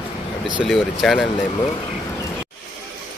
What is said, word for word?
அப்படி சொல்லி ஒரு சேனல் நேமு.